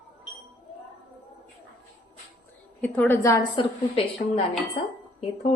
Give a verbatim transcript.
हे थोडं जाडसर कूट आहे शेंगदाण्याचं, हे थोडं